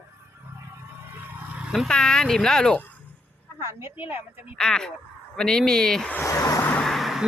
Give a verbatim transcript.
น้ำตาลอิ่มแล้วลูกอาหารเม็ดนี่แหละมันจะมีประโยชน์วันนี้มี